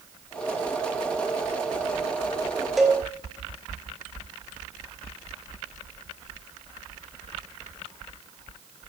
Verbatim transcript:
(no speech)